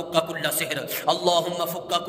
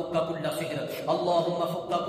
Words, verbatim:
फुक्का कुल्ला सिहर अल्लाहुम्मा फुक्का